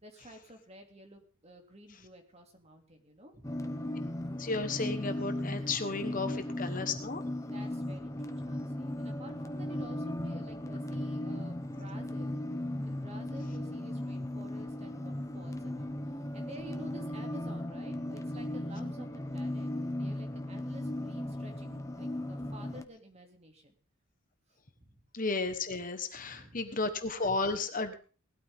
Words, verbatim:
with stripes of red, yellow, uh, green, blue across a mountain, you know. So you're saying about Earth showing off with colors, no? That's very true, Jhansi. And apart from that, you'll also re- like uh, see uh, Brazil. In Brazil, you'll see these rainforest and waterfalls and all. And there, you know, this Amazon, right? It's like the lungs of the planet. They're like the endless green stretching like uh, farther than imagination. Yes, yes. Iguachu Falls. Uh,